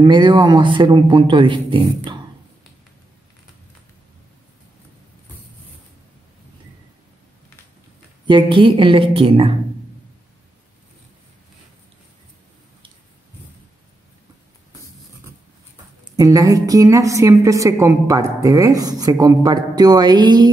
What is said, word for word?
En medio vamos a hacer un punto distinto. Y aquí en la esquina. En las esquinas siempre se comparte, ¿ves? Se compartió ahí.